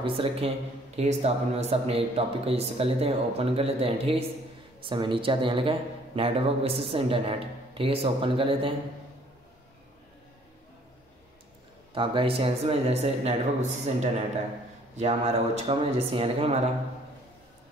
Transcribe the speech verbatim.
वापस रखें। ठीक है, तो अपन बस अपने एक टॉपिक को जैसे कर लेते हैं, ओपन कर लेते हैं। ठीक है, समय नीचे आते हैं, लगा नेटवर्क वर्सेस इंटरनेट। ठीक है, सो ओपन कर लेते हैं। तो आपका इस आंसर में जैसे नेटवर्क वर्सेस इंटरनेट है, या हमारा वो कम है, जैसे यहाँ लिखा हमारा